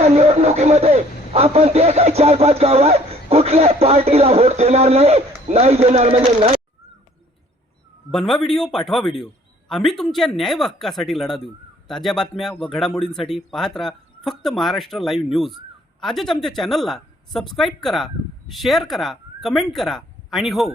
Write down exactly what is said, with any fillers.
निवडणुकीमध्ये आपण ते काही चार पाच गाव आहेत कुठल्याही पार्टीला वोट देणार नाही नाही देणार म्हणजे नाही. बनवा व्हिडिओ पाठवा व्हिडिओ, आम्ही तुमच्या न्याय हक्कासाठी लढा देऊ. ताज्या बातम्या व घडामोडींसाठी पाहत राहा फक्त महाराष्ट्र लाईव्ह न्यूज. आजच आमच्या चॅनलला सबस्क्राईब करा, शेअर करा, कमेंट करा आणि हो